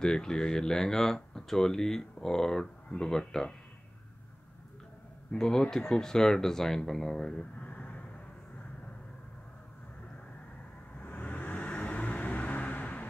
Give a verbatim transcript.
देख लिया, ये लहंगा, चोली और दुपट्टा, बहुत ही खूबसूरत डिज़ाइन बना हुआ है। ये